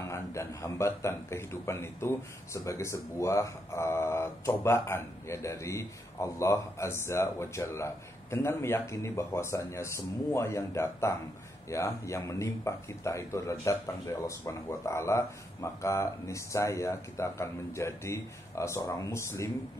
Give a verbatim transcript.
dan hambatan kehidupan itu sebagai sebuah uh, cobaan ya dari Allah Azza wa Jalla, dengan meyakini bahwasanya semua yang datang ya yang menimpa kita itu adalah datang dari Allah Subhanahu wa taala, maka niscaya kita akan menjadi uh, seorang muslim